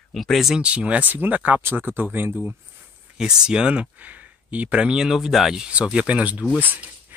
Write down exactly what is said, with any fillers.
um presentinho. É a segunda cápsula que eu estou vendo esse ano e para mim é novidade. Só vi apenas duas